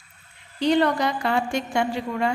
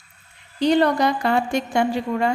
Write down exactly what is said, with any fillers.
ఈలోగా కార్తీక్ తండ్రి కూడా